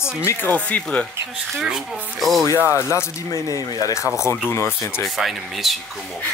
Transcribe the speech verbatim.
Microfibre. Een schuurspons. Oh ja, laten we die meenemen. Ja, dit gaan we gewoon doen hoor, vind ik. Fijne missie, kom op.